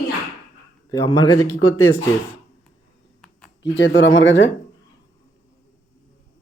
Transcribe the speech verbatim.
তুই আমার কাছে কি করতে এসছিস? কি চাই তোর আমার কাছে?